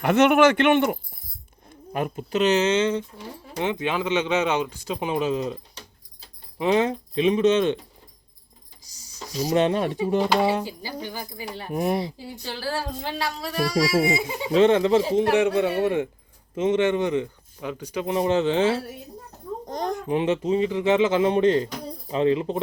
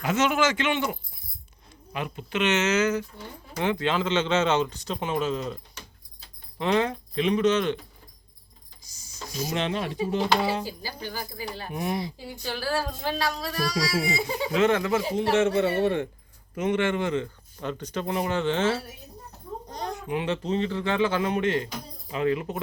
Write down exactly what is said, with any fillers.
அதோட கூட கிலோ வந்துடும். அவர் புத்தர் தியானத்தில் இருக்கிறாரு, அவர் டிஸ்டர்ப் பண்ணக்கூடாது. அவர் ஆ எலும்பிடுவார், எலும்பிடாருன்னா அடிச்சு விடுவாரா. ம் அந்த மாதிரி தூங்குறாரு பாரு, அங்கே பாரு தூங்குறாரு பாரு, அவர் டிஸ்டர்ப் பண்ணக்கூடாது. இந்த தூங்கிட்டு இருக்காருல கண்ண மூடி, அவர் எழுப்பக்கூடாது.